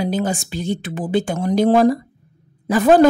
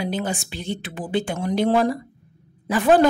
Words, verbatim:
ndenga spirit bobeta ndenga wana na vona